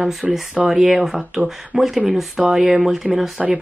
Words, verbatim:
sulle storie, ho fatto molte meno storie, molte meno storie